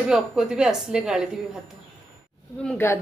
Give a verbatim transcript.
भी अफ करदेवि आसिले गाड़ी देवी भात।